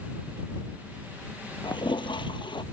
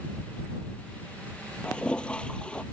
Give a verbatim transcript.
(no speech)